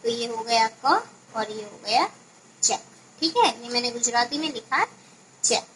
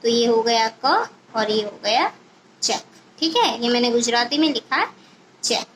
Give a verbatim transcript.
तो ये हो गया क और ये हो गया चक। ठीक है, ये मैंने गुजराती में लिखा है चक।